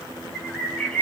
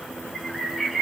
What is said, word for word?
(no speech)